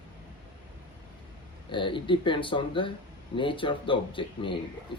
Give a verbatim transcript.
Uh, it depends on the nature of the object mainly. If